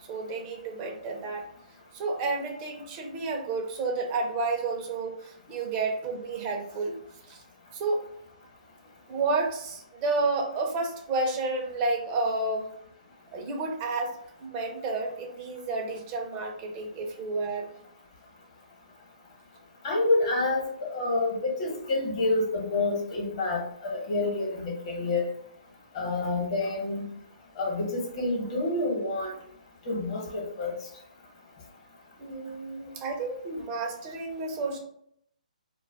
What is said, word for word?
so they need to better that. So everything should be a good, so that advice also you get would be helpful. So what's the uh, first question like uh, you would ask mentor in these uh, digital marketing if you were. I would ask uh, which skill gives the most impact uh, earlier in the career. Uh, then, uh, which skill do you want to master first? Mm, I think mastering the social